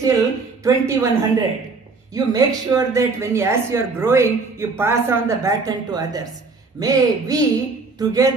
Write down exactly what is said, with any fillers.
till twenty-one hundred. You make sure that when as you are growing, you pass on the baton to others. May we together